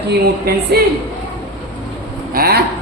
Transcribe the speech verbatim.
Himot pencil. Ha?